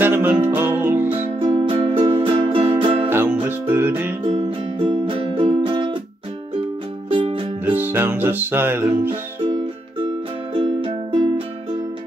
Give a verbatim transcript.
tenement halls and whispered in the sounds of silence